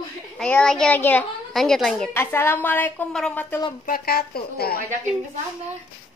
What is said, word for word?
Ayo lagi lagi lanjut lanjut. Assalamualaikum warahmatullahi wabarakatuh. Tuh, ajakin ke sana.